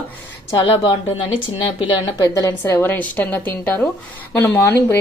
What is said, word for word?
చాలా బాగుంటుందండి. చిన్న పిల్లలైనా పెద్దలైనా సరే ఎవరైనా ఇష్టంగా తింటారు. మనం మార్నింగ్